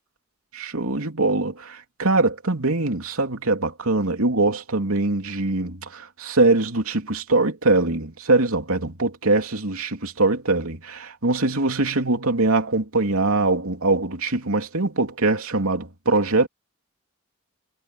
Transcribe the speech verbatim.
Show de bola. Cara, também, sabe o que é bacana? Eu gosto também de séries do tipo storytelling. Séries não, perdão, podcasts do tipo storytelling. Não sei se você chegou também a acompanhar algo, algo do tipo, mas tem um podcast chamado Projeto.